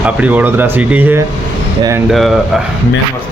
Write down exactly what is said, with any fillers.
આપણી વડોદરા સિટી છે. And main વસ્તુ